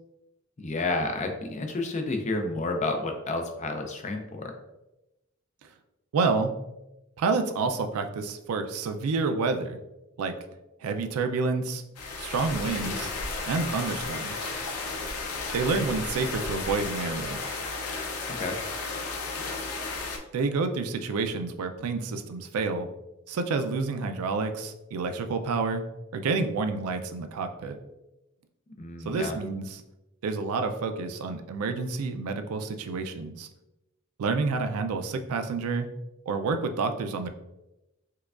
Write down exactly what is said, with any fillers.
Yeah, I'd be interested to hear more about what else pilots train for. Well, pilots also practice for severe weather, like heavy turbulence, strong winds, and thunderstorms. They learn when it's safer to avoid an area. Okay. They go through situations where plane systems fail, such as losing hydraulics, electrical power, or getting warning lights in the cockpit. So Mm, this yeah. means there's a lot of focus on emergency medical situations, learning how to handle a sick passenger, or work with doctors on the